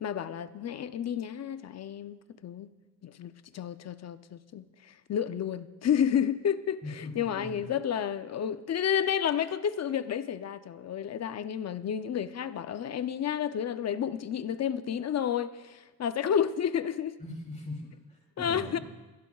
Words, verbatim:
mà bảo là "Này, em em đi nhá, chào em các thứ." Chị cho cho cho, cho, cho lượn luôn. Nhưng mà anh ấy rất là ừ, thế thế nên là mới có cái sự việc đấy xảy ra. Trời ơi, lẽ ra anh ấy mà như những người khác bảo là "Thôi em đi nhá" các thứ, là lúc đấy bụng chị nhịn được thêm một tí nữa rồi, là sẽ không có chuyện.